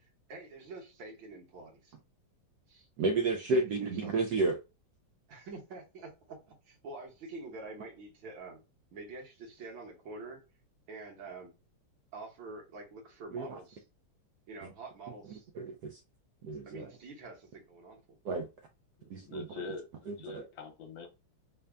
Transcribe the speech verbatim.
Hey, there's no faking employees. Maybe there should be to be busier. Well, I was thinking that I might need to, um, maybe I should just stand on the corner and um, offer, like, look for models. You know, hot models. I mean, Steve has something going on for him. Like, legit, legit compliment.